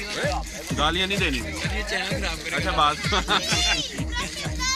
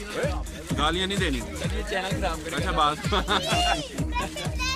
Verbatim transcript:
गालियाँ नहीं देनी। अच्छा बात